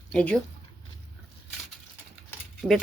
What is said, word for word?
এই যে